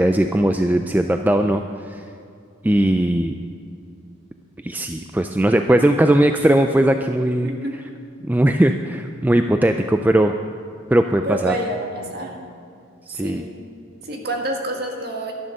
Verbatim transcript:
decir como si, si es verdad o no. Y, y sí, pues no sé, puede ser un caso muy extremo, pues aquí muy, muy, muy hipotético, pero, pero puede pasar. Puede pasar. Sí. Sí, cuántas cosas no